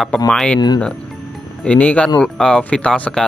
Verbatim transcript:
pemain ini kan uh, vital sekali